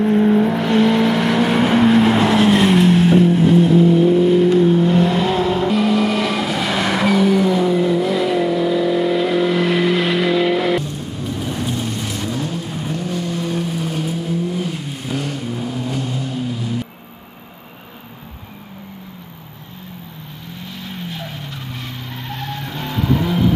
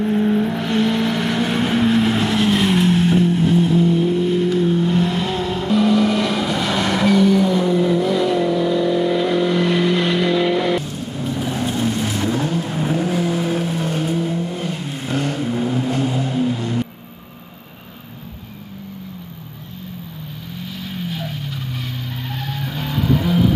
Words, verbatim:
(no speech)